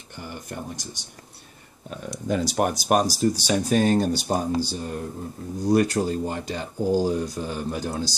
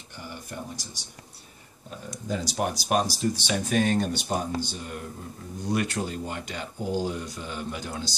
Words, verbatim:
uh, phalanxes. Uh, that inspired the Spartans to do the same thing, and the Spartans uh, literally wiped out all of uh, Madonis